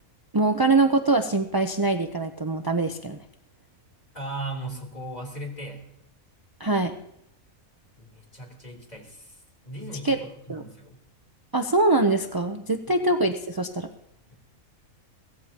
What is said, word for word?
もうお金のことは心配しないでいかないともうダメですけどね。ああ、もうそこを忘れて、はい。めちゃくちゃ行きたいっす。ディズニーチケ行ったことないんット。ですよ。あ、そうなんですか。絶対行った方がいいですよ、そしたら。